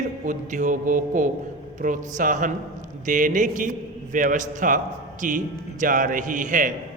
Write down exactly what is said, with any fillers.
उद्योगों को प्रोत्साहन देने की व्यवस्था की जा रही है।